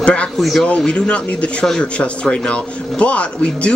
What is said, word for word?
Back we go. We do not need the treasure chest right now, but we do